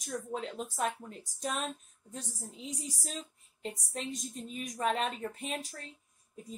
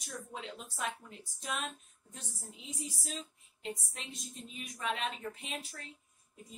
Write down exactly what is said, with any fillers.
of what it looks like when it's done. But this is an easy soup. It's things you can use right out of your pantry. If you